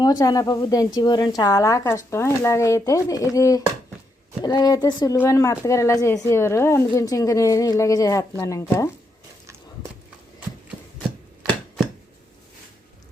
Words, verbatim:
శనగపప్పు దంచిగోరడం చాలా కష్టం. ఇలాగైతే ఇది ఇలాగైతే సులువని మా అత్తగారు ఇలా చేసేవారు. అందుగురించి ఇంకా నేను ఇలాగే చేస్తున్నాను. ఇంకా